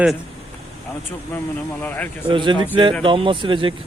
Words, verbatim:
Evet. Yani çok memnunum. Allah herkese özellikle damla silecek